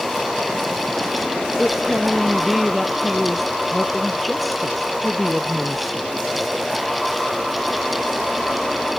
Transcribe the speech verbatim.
It can be that he is helping justice to be administered.